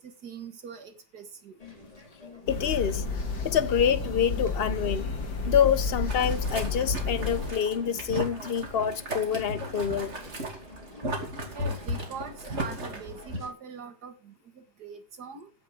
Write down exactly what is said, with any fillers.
It seems so expressive. It is. It's a great way to unwind. Though sometimes I just end up playing the same three chords over and over. Yeah, three chords are the basic of a lot of good great song.